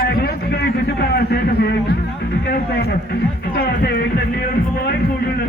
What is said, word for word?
Quelle sorte, c'est une ligne, vous voyez, pour le